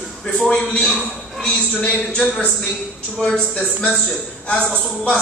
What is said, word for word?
Before you leave, please donate generously towards this masjid, as Rasulullah